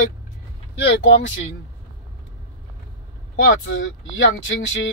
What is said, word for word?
夜光型画质一样清晰。